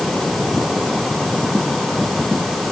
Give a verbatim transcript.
(no speech)